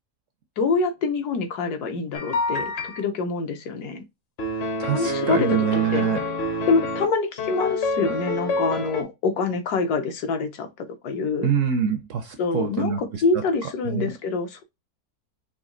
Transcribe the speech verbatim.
どうやって日本に帰ればいいんだろうって時々思うんですよね。たまにすられた確かに時って、ね。でもたまに聞きますよね。なんかあの、お金海外ですられちゃったとかいううん、パスポートなくしなんか聞いたりすたとかるんですね。けど、そ